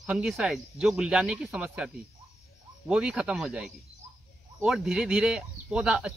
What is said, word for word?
fungicide जो गुलजाने की समस्या थी वो भी खत्म हो जाएगी और धीरे धीरे पौधा